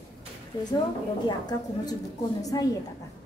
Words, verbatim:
그래서 여기 아까 고무줄 묶어놓은 사이에다가